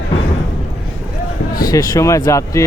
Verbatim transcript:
সে সময় যাত্রী